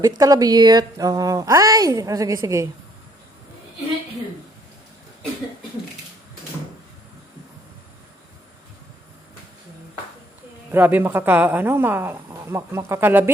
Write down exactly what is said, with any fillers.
Bit ka labit. Oh. Ay! Oh, sige, sige. Grabe makaka, ano, ma, ma, makakalabit.